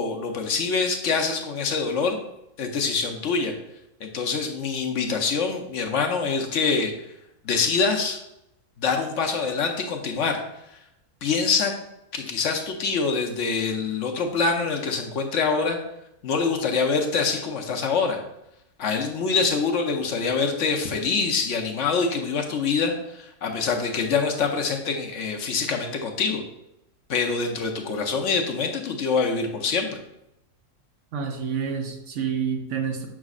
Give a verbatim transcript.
lo percibes, qué haces con ese dolor, es decisión tuya. Entonces mi invitación, mi hermano, es que decidas dar un paso adelante y continuar. Piensa que quizás tu tío, desde el otro plano en el que se encuentre ahora, no le gustaría verte así como estás ahora. A él muy de seguro le gustaría verte feliz y animado y que vivas tu vida, a pesar de que él ya no está presente eh, físicamente contigo. Pero dentro de tu corazón y de tu mente, tu tío va a vivir por siempre. Así es, sí, tenés